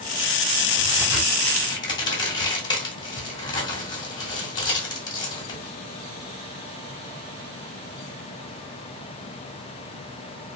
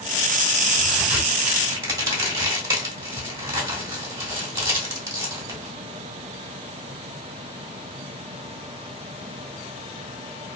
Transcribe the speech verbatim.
(no speech)